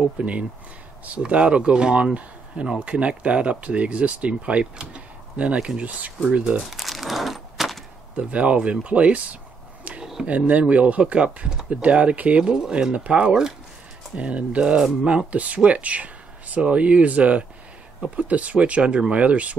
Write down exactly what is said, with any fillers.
opening. So that'll go on, and I'll connect that up to the existing pipe. Then I can just screw the the valve in place, and then we'll hook up the data cable and the power and uh, mount the switch. So I'll use a I'll put the switch under my other switch.